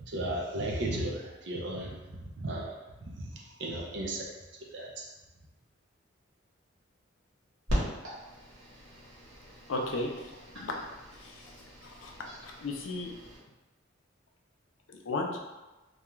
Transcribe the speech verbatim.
to have like it your your own um, you know insight to that. Okay. You see, one